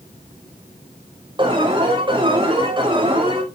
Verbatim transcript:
(no speech)